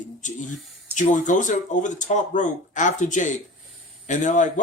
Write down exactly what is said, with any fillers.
he, he goes over the top rope after Jake, and they're like,